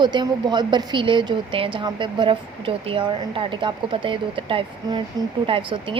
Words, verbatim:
होते हैं वो बहुत बर्फीले जो होते हैं, जहाँ पे बर्फ़ जो होती है। और अंटार्कटिका आपको पता है दो टाइप टू टाइप्स होती हैं।